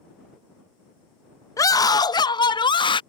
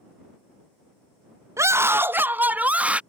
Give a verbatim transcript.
Oh God!